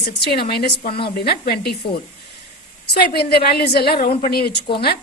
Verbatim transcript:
sixteen minus பண்ணோம் அப்படின்னா twenty-four. So இப்போ இந்த values எல்லாம் round பண்ணி வெச்சுக்கோங்க.